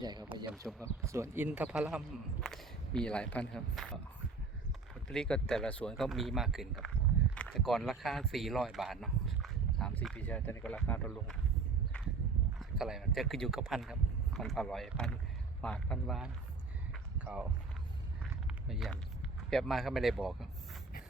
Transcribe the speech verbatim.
ใหญ่ครับมาเยี่ยมชมครับสวนอินทผลัมมีหลายพันธุ์ครับผลผลิตก็แต่ละสวนก็มีมากขึ้นครับแต่ก่อนราคาสี่ร้อยบาทเนาะสามสี่ปีที่แล้วตอนนี้ก็ราคาลดลงเท่าไหร่มันจะขึ้นอยู่กับพันธุ์ครับพันธุ์อร่อยพันธุ์หวานพันธุ์หวานเขามาเยี่ยมแบบมาเขาไม่ได้บอกครับ